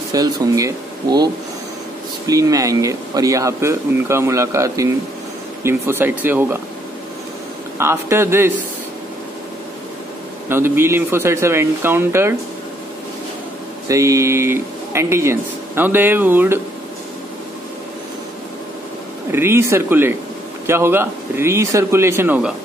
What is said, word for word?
Sales होंगे वो spleen में आएंगे और यहाँ पे उनका मुलाकात इन लिम्फोसाइट से होगा. After this now the B lymphocytes have encountered the antigens. Now they would recirculate. क्या होगा? Recirculation होगा.